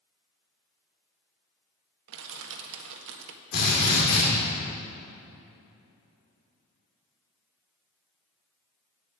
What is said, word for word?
(no speech)